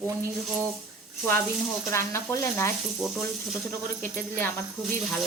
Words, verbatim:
পনির হোক, সোয়াবিন হোক রান্না করলে না একটু পটল ছোটো ছোটো করে কেটে দিলে আমার খুবই ভালো